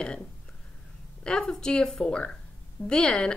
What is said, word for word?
n. f of g of four. Then